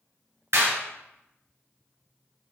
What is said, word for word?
(no speech)